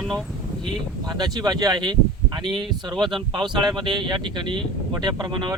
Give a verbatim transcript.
ही भाताची भाजी आहे आणि सर्वजण पावसाळ्यामध्ये या ठिकाणी मोठ्या प्रमाणावर